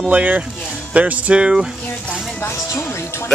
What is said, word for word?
layer. There's two.